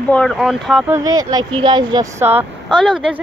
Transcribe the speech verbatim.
board on top of it, like you guys just saw. Oh look, there's